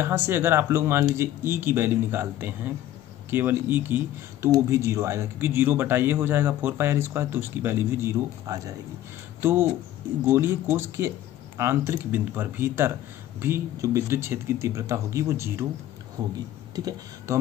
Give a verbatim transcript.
यहाँ से अगर आप लोग मान लीजिए ई की वैल्यू निकालते हैं, केवल ई की, तो वो भी जीरो आएगा, क्योंकि जीरो बटा ये हो जाएगा फोर पाई आर स्क्वायर, तो उसकी वैल्यू भी जीरो आ जाएगी। तो गोलीय कोश के आंतरिक बिंदु पर भीतर भी जो विद्युत क्षेत्र की तीव्रता होगी वो जीरो होगी। ठीक है, तो